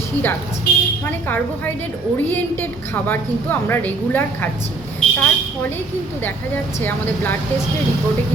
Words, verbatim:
বেশি রাখছি, মানে কার্বোহাইড্রেট ওরিয়েন্টেড খাবার কিন্তু আমরা রেগুলার খাচ্ছি। তার ফলে কিন্তু দেখা যাচ্ছে আমাদের ব্লাড টেস্টের রিপোর্টে